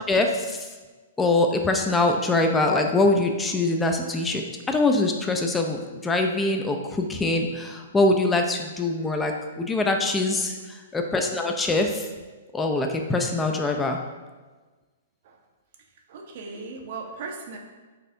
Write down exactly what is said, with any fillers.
If or a personal driver, like what would you choose in that situation? I don't want to stress yourself with driving or cooking. What would you like to do more? Like, would you rather choose a personal chef or like a personal driver? Okay, well, personally.